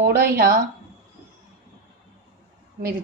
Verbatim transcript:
थोडं ह्या मिरची